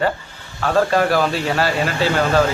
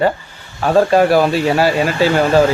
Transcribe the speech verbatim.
அதற்காக வந்து என எனி டைம் வந்து அவர்